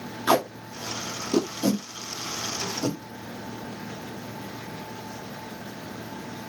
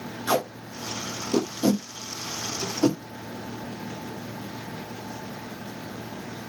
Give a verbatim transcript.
(no speech)